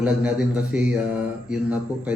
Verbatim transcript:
Vlog natin kasi uh, yun na po,